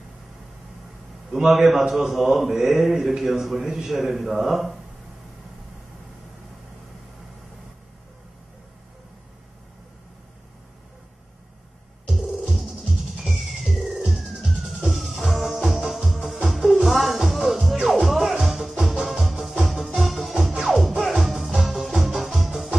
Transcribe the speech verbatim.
음악에 맞춰서 매일 이렇게 연습을 해 주셔야 됩니다.